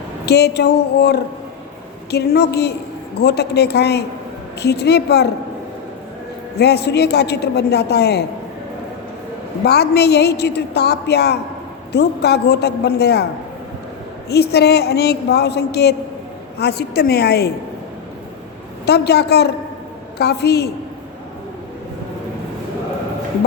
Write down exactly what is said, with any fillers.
के चौं ओर किरणों की घोतक रेखाएं खींचने पर वह सूर्य का चित्र बन जाता है। बाद में यही चित्र ताप या धूप का घोतक बन गया। इस तरह अनेक भाव संकेत अस्तित्व में आए, तब जाकर काफ़ी